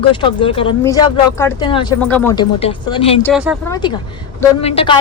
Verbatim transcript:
गोष्ट ऑब्झर्व करा, मी जेव्हा ब्लॉग काढते ना असे मग मोठे मोठे असतात आणि ह्यांचे असं असतं माहिती का, दोन मिनिटं